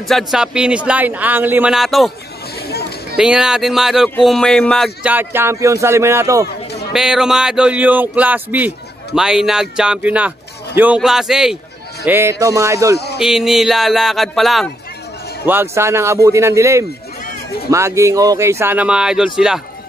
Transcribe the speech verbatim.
Sa finish line, ang lima na to. Tingnan natin mga idol kung may mag-champion sa lima na to. Pero mga idol, yung Class B, may nag-champion na. Yung Class A, eto mga idol, inilalakad pa lang. Huwag sanang abutin ng dilim. Maging okay sana mga idol sila.